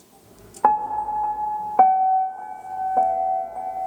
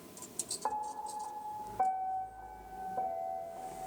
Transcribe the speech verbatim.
(no speech)